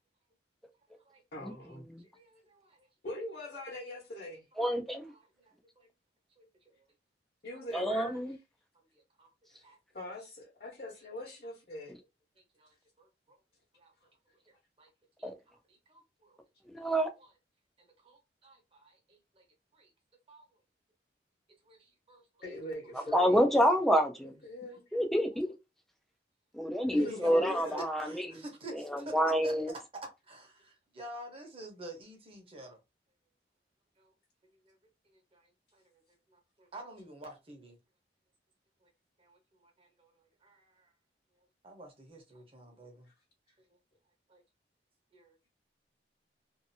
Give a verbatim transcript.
Oh. When was our day yesterday? Morning. You was at um. Oh, I, said, I kept saying, what shift at? No. I'm like, what y'all watching? Yeah. Well, they need to slow down behind me. Damn wines. Y'all, this is the E T channel. I don't even watch T V. I watch the History Channel, baby.